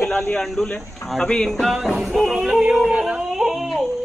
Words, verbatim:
खिला लिया अंडू ले। अभी इनका प्रॉब्लम ये हो गया था